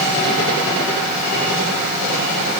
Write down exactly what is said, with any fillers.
(no speech)